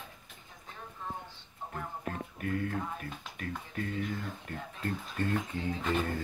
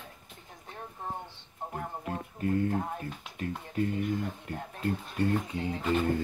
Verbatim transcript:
because there are girls around the world who are guys who can be a